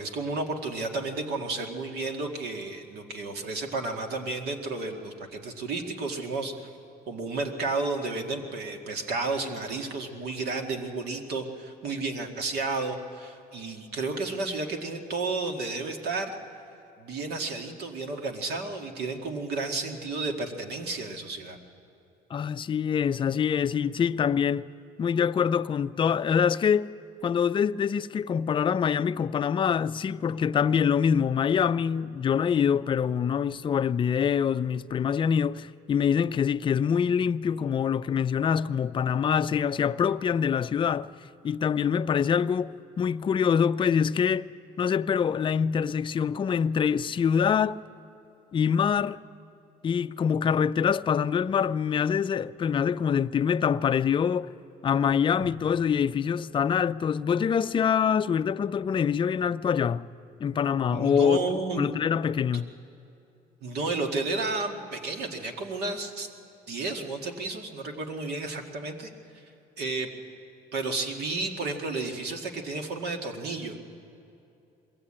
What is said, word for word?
es como una oportunidad también de conocer muy bien lo que, lo que ofrece Panamá también dentro de los paquetes turísticos. Fuimos como un mercado donde venden pe pescados y mariscos muy grande, muy bonito, muy bien aseado, y creo que es una ciudad que tiene todo donde debe estar, bien aseadito, bien organizado, y tienen como un gran sentido de pertenencia de su ciudad. Así es, así es, y sí, también muy de acuerdo con todo. O sea, es que cuando vos de- decís que comparar a Miami con Panamá, sí, porque también lo mismo, Miami, yo no he ido, pero uno ha visto varios videos, mis primas sí han ido, y me dicen que sí, que es muy limpio, como lo que mencionabas, como Panamá se, se apropian de la ciudad, y también me parece algo muy curioso, pues es que, no sé, pero la intersección como entre ciudad y mar y como carreteras pasando el mar me hace, se- pues me hace como sentirme tan parecido a Miami y todo eso y edificios tan altos. ¿Vos llegaste a subir de pronto algún edificio bien alto allá en Panamá o, o el hotel No, era pequeño? no, el hotel era pequeño, tenía como unas diez u once pisos, no recuerdo muy bien exactamente. Eh, pero sí vi, por ejemplo, el edificio este que tiene forma de tornillo.